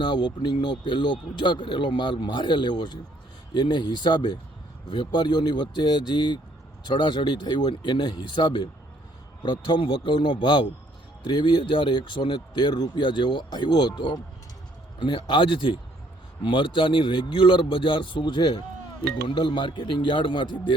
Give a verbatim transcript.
ઓપનિંગનો પહેલો પૂજા કરેલો માલ મારે લેવો છે એને હિસાબે વેપારીઓની વચ્ચે જે છડાછડી થઈ હોય એને હિસાબે પ્રથમ વકલનો ભાવ ત્રેવીસ હજાર એકસો ને તેર રૂપિયા જેવો આવ્યો હતો અને આજથી મરચાની રેગ્યુલર બજાર શું છે એ ગોંડલ માર્કેટિંગ યાર્ડમાંથી